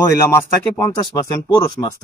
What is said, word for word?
মহিলা মাছ থাকে পঞ্চাশ পার্সেন্ট, পুরুষ মাছ